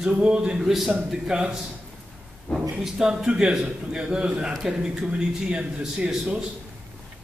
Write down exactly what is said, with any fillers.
The world in recent decades, we stand together, together the academic community and the C S Os,